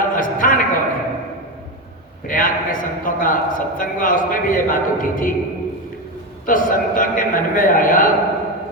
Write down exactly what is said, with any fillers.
स्थान कौन है? प्रयाग में संतों का सत्संग हुआ, उसमें भी ये बात उठी थी। तो संतों के मन में आया